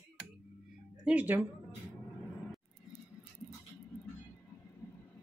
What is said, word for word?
И ждем.